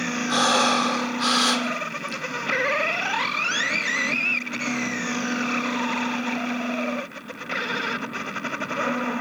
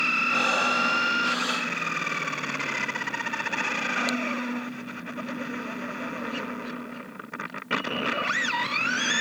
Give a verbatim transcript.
(no speech)